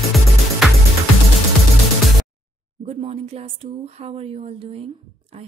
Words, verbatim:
Good morning class two. How are you all doing? I